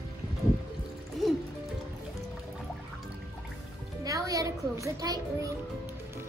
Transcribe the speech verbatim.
Now we gotta close it tightly.